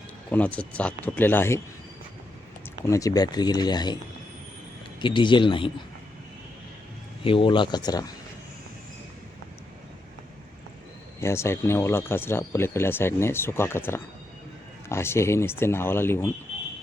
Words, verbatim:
कोणाचं चाक तुटलेलं आहे, कोणाची बॅटरी गेलेली आहे की डिझेल नाही. हे ओला कचरा, या साईडने ओला कचरा, पलीकडल्या साईडने सुका कचरा, असे हे नुसते नावाला लिहून